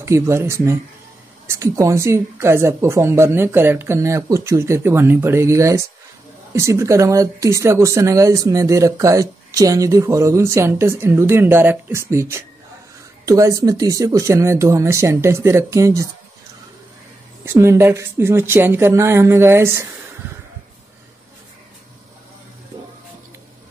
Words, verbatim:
Keeper इसमें इसकी कौन सी गाइस आपको फॉर्म भरने करेक्ट करना है, आपको चूज करके भरनी पड़ेगी गाइस। इसी प्रकार हमारा तीसरा क्वेश्चन है गाइस, इसमें दे रखा है change the following sentence into the indirect speech. तो गाइस इसमें तीसरे क्वेश्चन में दो हमें सेंटेंस दे रखे हैं, जिस इसमें इनडायरेक्ट स्पीच में चेंज करना है हमें गाइस।